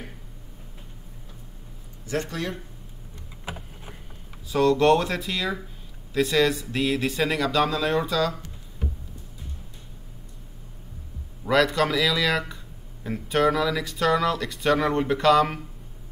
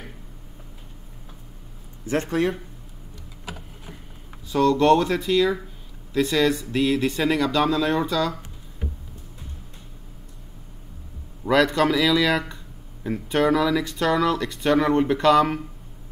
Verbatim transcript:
Is that clear? So go with it here. This is the descending abdominal aorta, right common iliac, internal and external. External will become